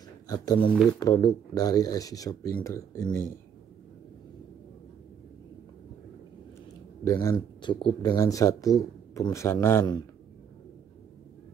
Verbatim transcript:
atau membeli produk dari I C Shopping ini dengan cukup dengan satu pemesanan.